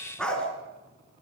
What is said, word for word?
(no speech)